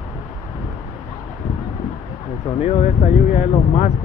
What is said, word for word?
El sonido de esta lluvia es lo más